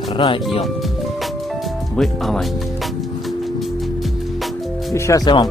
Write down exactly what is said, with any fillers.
raion với Alay. Și șase